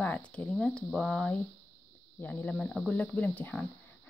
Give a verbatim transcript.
بعد كلمة باي، يعني لما أقول لك بالامتحان